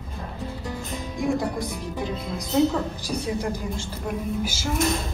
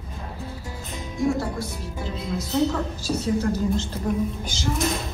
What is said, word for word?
И вот так вот себе берем мою сумку. Сейчас я отодвину, чтобы она не мешала.